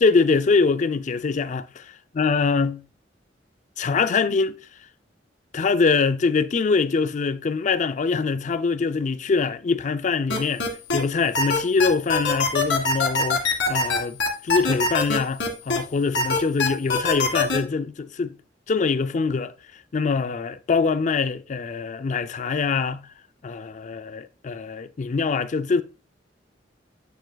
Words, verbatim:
对对对，所以我跟你解释一下啊，呃，茶餐厅它的这个定位就是跟麦当劳一样的，差不多就是你去了一盘饭里面有菜，什么鸡肉饭呐、或者什么啊、猪腿饭呐、啊，或者什么就是有有菜有饭，这这这是这么一个风格。那么包括卖呃奶茶呀、呃呃饮料啊，就这